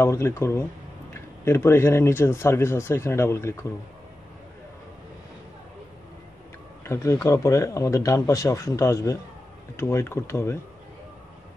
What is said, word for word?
Double click করব। এরপর এখানে নিচে সার্ভিস আছে, এখানে ডাবল ক্লিক করব। ডাবল ক্লিক করার পরে আমাদের ডান পাশে অপশনটা আসবে, একটু ওয়েট করতে হবে।